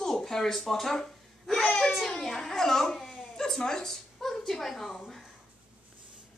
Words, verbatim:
Hello, Paris Potter. I'm Petunia. Hello. That's nice. Welcome to my home.